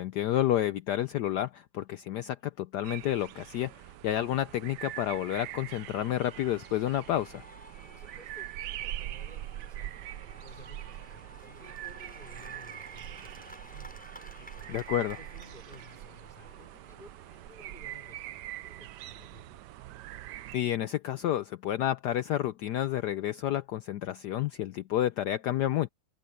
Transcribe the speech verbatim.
Entiendo lo de evitar el celular porque sí me saca totalmente de lo que hacía. ¿Y hay alguna técnica para volver a concentrarme rápido después de una pausa? De acuerdo. Y en ese caso, ¿se pueden adaptar esas rutinas de regreso a la concentración si el tipo de tarea cambia mucho?